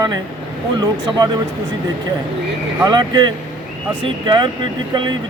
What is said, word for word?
ਨੇ ਉਹ ਲੋਕ ਸਭਾ ਦੇ ਵਿੱਚ ਤੁਸੀਂ ਦੇਖਿਆ ਹੈ। ਹਾਲਾਂਕਿ ਅਸੀਂ ਗੈਰ ਪੋਲੀਟੀਕਲੀ